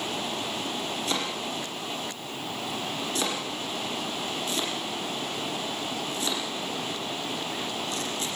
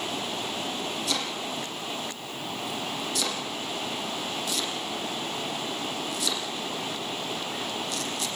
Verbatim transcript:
(no speech)